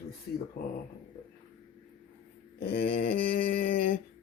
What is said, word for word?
We see the palm. And